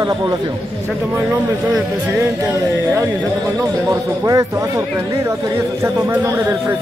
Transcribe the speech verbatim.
La población. Se ha tomado el nombre entonces del presidente de alguien, se ha tomado el nombre. Por supuesto, ha sorprendido, ha querido, se ha tomado el nombre del presidente.